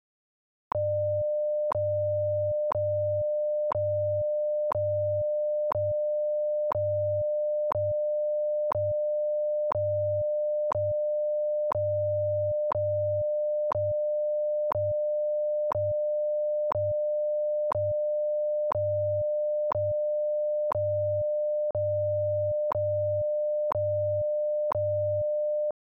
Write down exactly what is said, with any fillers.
(no speech)